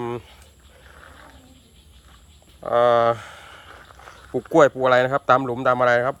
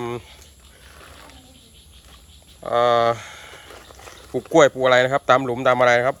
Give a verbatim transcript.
ปลูกกล้วยปลูกอะไรนะครับตามหลุมตามอะไรนะครับ